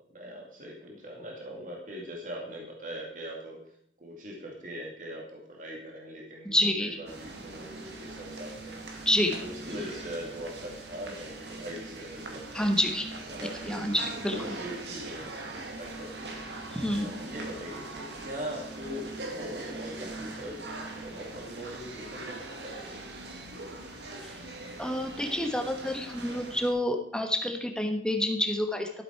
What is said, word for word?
मैं आपसे कुछ जानना चाहूँगा कि जैसे आपने बताया कि आप कोशिश करती हैं कि आप पढ़ाई करें, लेकिन कई जी, बार बीच में स्थिति ऐसा आता है जी। कि उसकी वजह से जो आपका ध्यान है पढ़ाई से जो हाँ जी। देखिए, हाँ जी, बिल्कुल। दूर चीज़ें भटक जाती हैं। हुँ। अब ये बताइए कि क्या आपको फ़ोन और कंप्यूटर दोनों कम और भी दिक्कत कर सकता है? अ, देखिए, ज़्यादातर हम लोग जो आजकल के टाइम पे जिन चीज़ों का इस्तेमाल